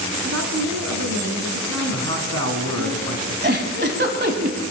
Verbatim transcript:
Not the middle of the room. It's a hostile word.